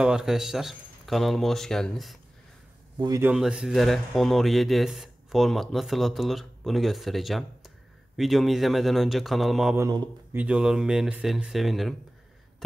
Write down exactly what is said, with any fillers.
Merhaba arkadaşlar, kanalıma hoş geldiniz. Bu videomda sizlere Honor yedi S format nasıl atılır bunu göstereceğim. Videomu izlemeden önce kanalıma abone olup videolarımı beğenirseniz sevinirim.